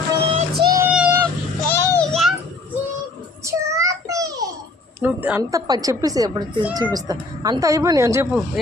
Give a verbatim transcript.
నువ్వు అంతా చెప్పేసి ఎప్పుడు చూపిస్తా. అంతా అయిపోయి అని చెప్పు.